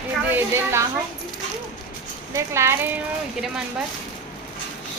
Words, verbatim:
दे दे ला हो देख ला रहे हो इकडे मान बस